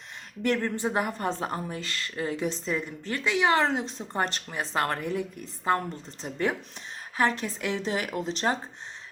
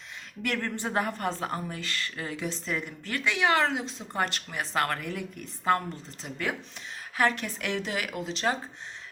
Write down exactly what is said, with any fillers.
Birbirimize daha fazla anlayış gösterelim. Bir de yarın yok sokağa çıkma yasağı var. Hele ki İstanbul'da tabii. Herkes evde olacak.